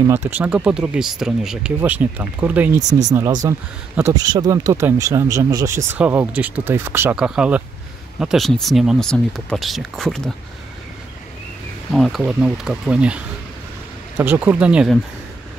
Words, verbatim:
klimatycznego po drugiej stronie rzeki, właśnie tam. Kurde, i nic nie znalazłem. No to przyszedłem tutaj, myślałem, że może się schował gdzieś tutaj w krzakach, ale no też nic nie ma, no sami popatrzcie, kurde. O, jaka ładna łódka płynie. Także kurde, nie wiem.